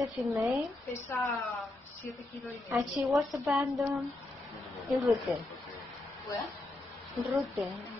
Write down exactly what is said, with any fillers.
Female. Pesa siete kilos y medio. And she was abandoned in Rute. Where? Rute.